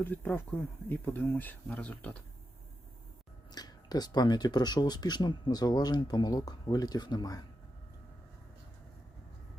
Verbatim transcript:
відправкою і подивимось на результат. Тест пам'яті пройшов успішно, зауважень, помилок, вилітів немає.